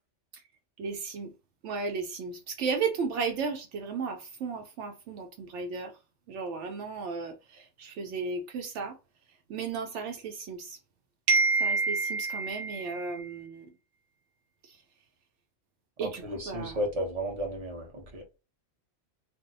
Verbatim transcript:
Les Sims. Ouais, les Sims. Parce qu'il y avait Tomb Raider, j'étais vraiment à fond, à fond, à fond dans Tomb Raider. Genre vraiment, euh, je faisais que ça. Mais non, ça reste les Sims. Ça reste les Sims quand même. Et, euh, et du Donc, coup, les Sims, bah, ouais, t'as vraiment bien aimé, ouais, ok.